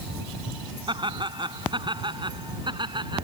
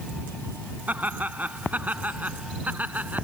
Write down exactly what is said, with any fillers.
(no speech)